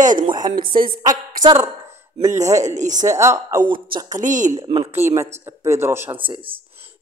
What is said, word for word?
محمد السادس أكثر من الإساءة أو التقليل من قيمة بيدرو سانشيز.